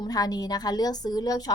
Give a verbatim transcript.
ปทุมธานีนะคะเลือกซื้อเลือกช็อป